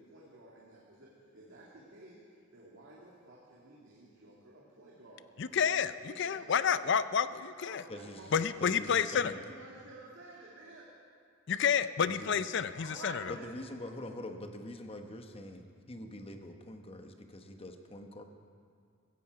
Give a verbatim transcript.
point guard in that position. If that's the case, then why the fuck can we name Joker a point guard? You can, you can. Why not? Why? Why you can? But he, but he plays center. You can't, but he plays center. He's a center, though. But the reason why, hold on, hold on. But the reason why you're saying he would be labeled a point guard is because he does point guard.